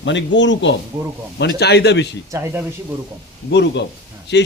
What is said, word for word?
মানে গরু কম, গরু কম, মানে চাহিদা বেশি, চাহিদা বেশি, গরু কম, গরু কম। সেই